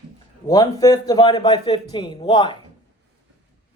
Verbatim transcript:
one fifth divided by fifteen. Why?